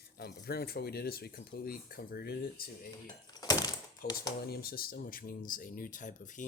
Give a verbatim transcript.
Um, but pretty much what we did is we completely converted it to a post-millennium system, which means a new type of heating.